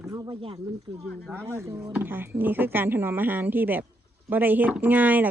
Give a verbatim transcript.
เอาว่าอย่างมันก็อยู่บ่ได้โดนค่ะนี่คือการถนอมอาหารที่แบบบ่ได้เฮ็ดง่าย